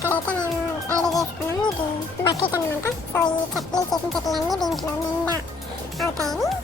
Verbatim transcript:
ఇక్కడైతే నేను రెడీ చేసుకున్నాను. ఇది బకెట్ అనమాట. సో ఈ చట్నీ చేసిన చట్నీలన్నీ దీంట్లో నిండా అవుతాయని